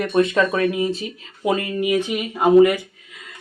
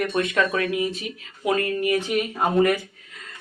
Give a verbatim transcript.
পরিষ্কার করে নিয়েছি। পনির নিয়েছি আমুলের